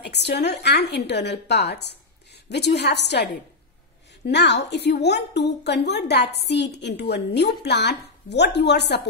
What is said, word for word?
external and internal parts which you have studied. Now, if you want to convert that seed into a new plant, what you are supposed